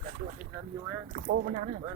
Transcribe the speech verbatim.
Ủa bên nào nữa?